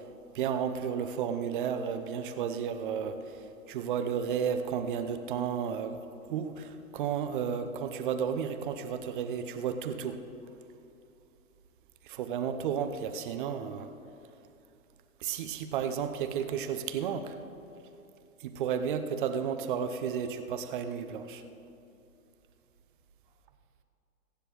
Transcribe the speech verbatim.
bien remplir le formulaire, bien choisir, euh, tu vois, le rêve, combien de temps, euh, où, quand, euh, quand tu vas dormir et quand tu vas te réveiller, tu vois tout, tout. Il faut vraiment tout remplir, sinon, euh, si, si par exemple il y a quelque chose qui manque, il pourrait bien que ta demande soit refusée et tu passeras une nuit blanche.